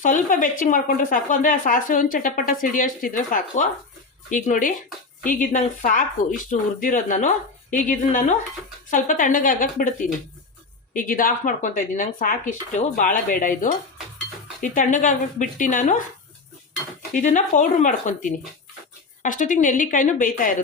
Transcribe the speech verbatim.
ಸ್ವಲ್ಪ ಬೆಚ್ಚಗೆ ಮಾಡ್ಕೊಂಡ್ರೆ ಸಾಕು. ಅಂದರೆ ಸಾಸಿವೆ ಒಂದು ಚಟಪಟ ಸಿಡಿಯೋಷ್ಟಿದ್ರೆ ಸಾಕು. ಈಗ ನೋಡಿ, ಈಗ ಇದು ನಂಗೆ ಸಾಕು ಇಷ್ಟು ಹುರಿದಿರೋದು. ನಾನು ಈಗ ಇದನ್ನು ನಾನು ಸ್ವಲ್ಪ ತಣ್ಣಗಾಗಕ್ಕೆ ಬಿಡ್ತೀನಿ. ಈಗ ಇದು ಆಫ್ ಮಾಡ್ಕೊತಾ ಇದ್ದೀನಿ. ನಂಗೆ ಸಾಕು ಇಷ್ಟು, ಭಾಳ ಬೇಡ ಇದು. ಇದು ತಣ್ಣಗಾಗಕ್ಕೆ ಬಿಟ್ಟು ನಾನು ಇದನ್ನು ಪೌಡ್ರ್ ಮಾಡ್ಕೊತೀನಿ. ಅಷ್ಟೊತ್ತಿಗೆ ನೆಲ್ಲಿಕಾಯಿನೂ ಬೇಯ್ತಾ ಇರುತ್ತೆ.